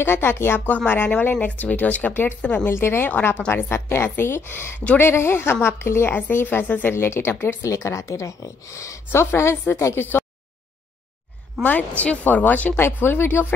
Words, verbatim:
ताकि आपको हमारे आने वाले नेक्स्ट वीडियोज के अपडेट्स मिलते रहे और आप हमारे साथ में ऐसे ही जुड़े रहे, हम आपके लिए ऐसे ही फैशन से रिलेटेड अपडेट्स लेकर आते रहें। So friends, thank you so much for watching my full video.